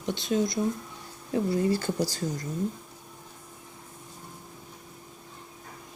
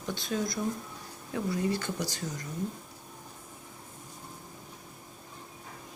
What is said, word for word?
Atıyorum ve burayı bir kapatıyorum.